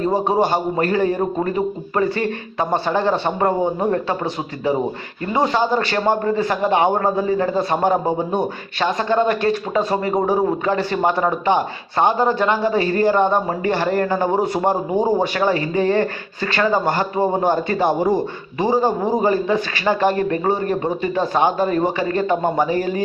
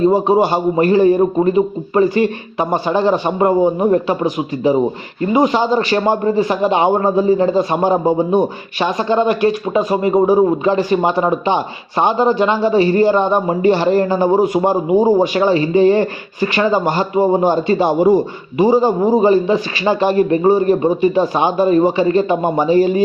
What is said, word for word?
ಯುವಕರು ಹಾಗೂ ಮಹಿಳೆಯರು ಕುಣಿದು ಕುಪ್ಪಳಿಸಿ ತಮ್ಮ ಸಡಗರ ಸಂಭ್ರಮವನ್ನು ವ್ಯಕ್ತಪಡಿಸುತ್ತಿದ್ದರು. ಹಿಂದೂ ಸಾಧರ ಕ್ಷೇಮಾಭಿವೃದ್ಧಿ ಸಂಘದ ಆವರಣದಲ್ಲಿ ನಡೆದ ಸಮಾರಂಭವನ್ನು ಶಾಸಕರಾದ ಕೆ ಎಚ್ ಪುಟ್ಟಸ್ವಾಮಿಗೌಡರು ಉದ್ಘಾಟಿಸಿ ಮಾತನಾಡುತ್ತಾ, ಸಾಧರ ಜನಾಂಗದ ಹಿರಿಯರಾದ ಮಂಡಿ ಹರೆಯಣ್ಣನವರು ಸುಮಾರು ನೂರು ವರ್ಷಗಳ ಹಿಂದೆಯೇ ಶಿಕ್ಷಣದ ಮಹತ್ವವನ್ನು ಅರಿತಿದ್ದ ಅವರು ದೂರದ ಊರುಗಳಿಂದ ಶಿಕ್ಷಣಕ್ಕಾಗಿ ಬೆಂಗಳೂರಿಗೆ ಬರುತ್ತಿದ್ದ ಸಾಧರ ಯುವಕರಿಗೆ ತಮ್ಮ ಮನೆಯಲ್ಲಿ